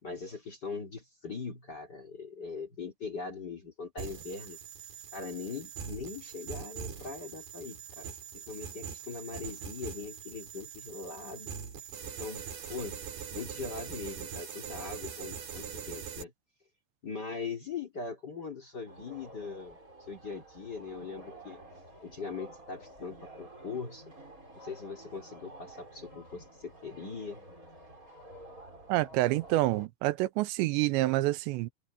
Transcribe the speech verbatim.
Mas essa questão de frio, cara, é, é bem pegado mesmo. Quando tá inverno, cara, nem, nem chegar na praia dá pra ir, cara. E também tem a questão da maresia, vem aquele vento gelado. Então, pô, muito gelado mesmo, cara. Tanta água, tanto vento, né? Mas, e aí, cara, como anda a sua vida, seu dia a dia, né? Eu lembro que antigamente você estava estudando para concurso. Não sei se você conseguiu passar pro seu concurso que você queria. Ah, cara, então, até consegui, né? Mas assim,